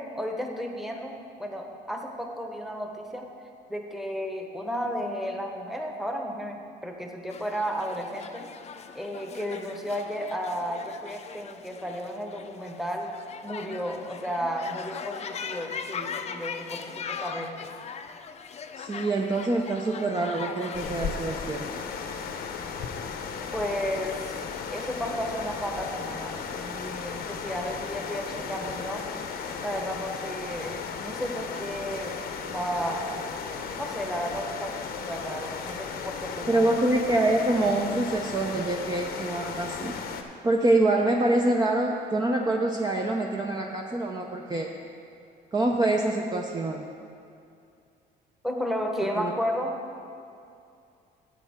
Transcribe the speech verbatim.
ahorita estoy viendo, bueno, hace poco vi una noticia de que una de las mujeres, ahora mujeres, pero que en su tiempo era adolescente, eh, que denunció ayer a Jeffrey Epstein, que salió en el documental, murió, o sea, murió por suicidio, supuestamente. Sí, entonces está súper raro lo que empezó a hacer cierto. Pues eso pasó hace unas cuantas semanas. Y pues ya la siguiente ya ya murió. La verdad no sé, no sé por qué la, no sé, la verdad está súper raro. Pero vos crees que hay como un sucesor de Jeffrey Epstein o algo así. Porque igual me parece raro, yo no recuerdo si a él lo metieron en la cárcel o no, porque ¿cómo fue esa situación? Pues por lo que yo me acuerdo,